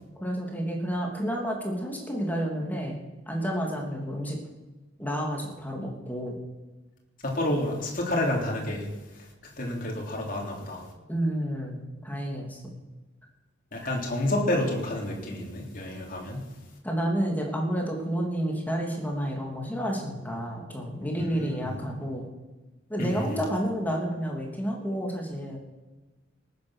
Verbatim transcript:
그래서 되게 그나 그나마 좀 삼십 분 기다렸는데 앉자마자 그래도 음식 나와 가지고 바로 먹고. 삿포로 스프 카레랑 다르게 그때는 그래도 바로 나왔나 보다. 음 다행이었어. 약간 정석대로 좀 가는 느낌이 있네, 여행을 가면. 그러니까 나는 이제 아무래도 부모님이 기다리시거나 이런 거 싫어하시니까 좀 미리미리 음. 예약하고. 근데 내가 혼자 가면 나는 그냥 웨이팅하고 사실.